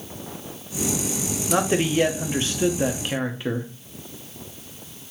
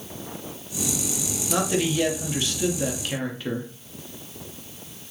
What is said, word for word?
Not that he yet understood that character,